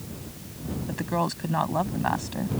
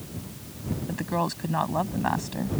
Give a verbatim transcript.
But the girls could not love the master.